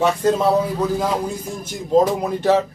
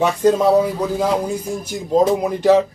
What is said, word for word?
বাক্সের মাপ আমি বলি না, উনিশ ইঞ্চির বড় মনিটর